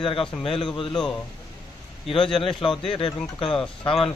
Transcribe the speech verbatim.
జరగాల్సిన మేలుకు బదులు ఈరోజు జర్నలిస్టులు అవుతాయి, రేపు ఇంకొక సామాన్య